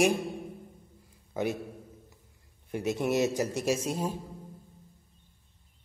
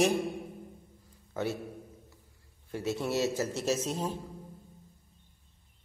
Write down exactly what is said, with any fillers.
और फिर देखेंगे चलती कैसी है।